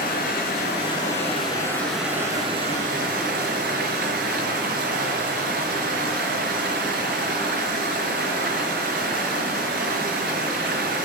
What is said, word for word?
(no speech)